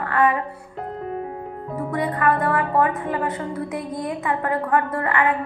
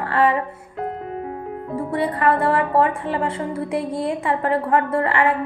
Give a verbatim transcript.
আর দুপুরে খাওয়া দাওয়ার পর থালা বাসন ধুতে গিয়ে তারপরে ঘর দোর আর